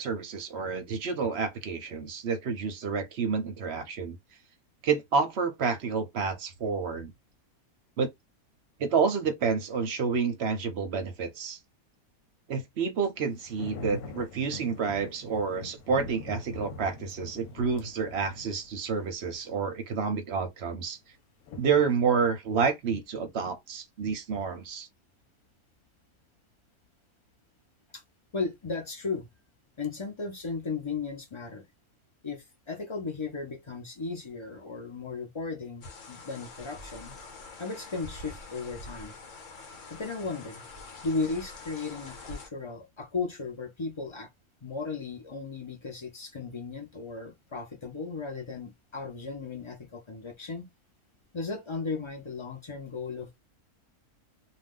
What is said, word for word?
services or uh, digital applications that reduce direct human interaction can offer practical paths forward, but it also depends on showing tangible benefits. If people can see that refusing bribes or supporting ethical practices improves their access to services or economic outcomes, they're more likely to adopt these norms. Well, that's true. Incentives and convenience matter. If ethical behavior becomes easier or more rewarding than corruption, habits can shift over time. But then I wonder, do we risk creating a cultural a culture where people act morally only because it's convenient or profitable rather than out of genuine ethical conviction? Does that undermine the long-term goal of